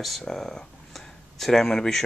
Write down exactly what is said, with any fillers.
Uh, today I'm going to be showing